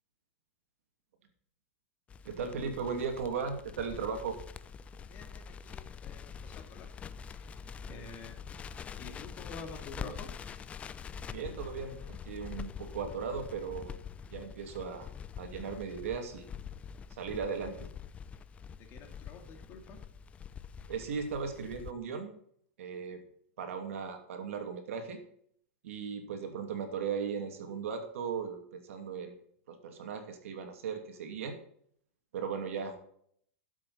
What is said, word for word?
¿Qué tal, Felipe? Buen día, ¿cómo va? ¿Qué tal el trabajo? Bien, bien, aquí, eh, pasándola. Eh, ¿Y tú cómo va tu trabajo? Bien, todo bien. Aquí un poco atorado, pero ya empiezo a, a llenarme de ideas y salir adelante. ¿De qué era tu trabajo, disculpa? Eh, sí, estaba escribiendo un guión eh, para una, para un largometraje y pues de pronto me atoré ahí en el segundo acto pensando en los personajes que iban a ser, que seguían, pero bueno, ya